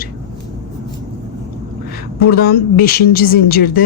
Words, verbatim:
Buradan beşinci zincirde